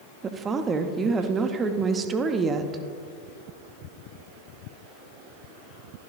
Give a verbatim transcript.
But Father, you have not heard my story yet.